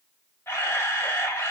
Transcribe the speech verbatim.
(no speech)